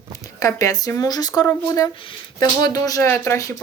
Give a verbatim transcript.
Капець, йому вже скоро буде. Того дуже трохи